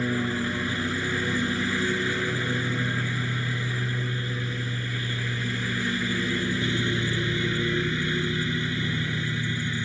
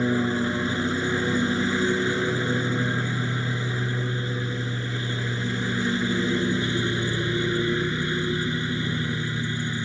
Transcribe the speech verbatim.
(no speech)